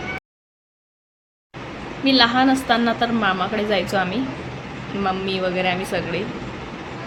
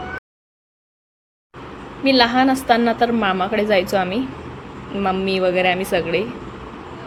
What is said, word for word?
मी लहान असताना तर मामाकडे जायचो आम्ही, मम्मी वगैरे आम्ही सगळे.